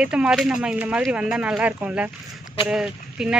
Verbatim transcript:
ஏற்ற மாதிரி நம்ம இந்த மாதிரி வந்தால் நல்லா இருக்கும்ல. ஒரு பின்னாடி